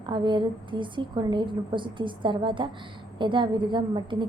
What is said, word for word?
ఆ వేరు తీసి కొన్ని నీటిని పోసి తీసిన తర్వాత యథావిధిగా మట్టిని